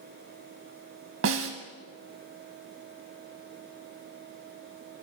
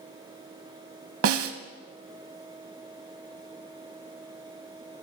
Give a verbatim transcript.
(no speech)